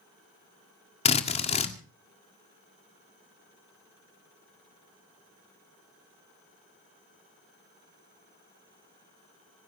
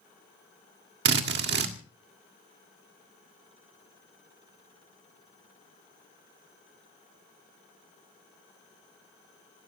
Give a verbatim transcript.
(no speech)